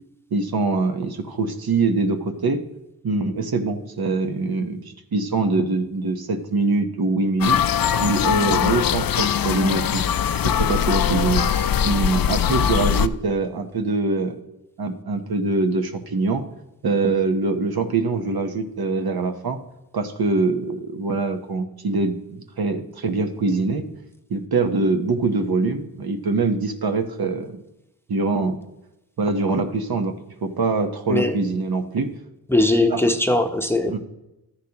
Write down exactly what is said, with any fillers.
Ils sont, heu, ils se croustillent des deux côtés. Mmh et c'est bon, c'est une petite cuisson de de de sept minutes ou huit minutes. Mmh, après tu rajoutes, heu, un peu de un un peu de de champignons. Heu, le le champignon, je l'ajoute, heu, vers la fin parce que, voilà, quand il est très très bien cuisiné, il perd de beaucoup de volume. Il peut même disparaître, heu, durant, voilà, durant la cuisson, donc il faut pas trop le Mais, cuisiner non plus. mais j'ai une question. C'est, Mmh.